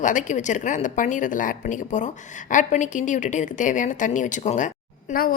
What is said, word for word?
வதக்கி வச்சுருக்கிறேன் அந்த பன்னீர் இதில் ஆட் பண்ணிக்க போகிறோம். ஆட் பண்ணி கிண்டி விட்டுட்டு இதுக்கு தேவையான தண்ணி வச்சுக்கோங்க. நான்